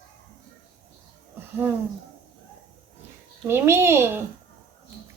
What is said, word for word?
হুম মিমি